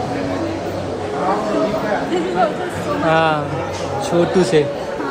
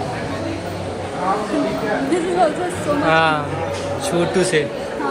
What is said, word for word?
हाँ छोटू से